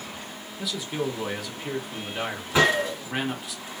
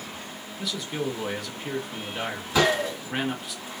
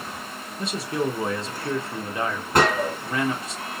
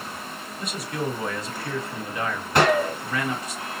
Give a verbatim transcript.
Missus Gilroy has appeared from the diary. Ran up